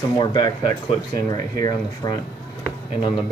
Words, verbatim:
some more backpack clips in right here on the front and on the